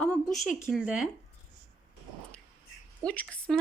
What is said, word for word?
Ama bu şekilde uç kısmına